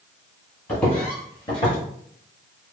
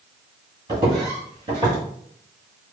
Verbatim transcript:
(no speech)